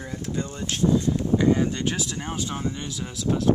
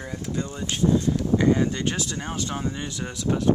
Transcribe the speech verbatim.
at the village, and they just announced on the news that it's supposed to